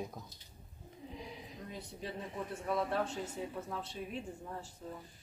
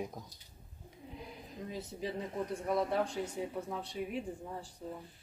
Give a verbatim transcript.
Если бедный кот, изголодавшийся и познавший виды, знаешь, что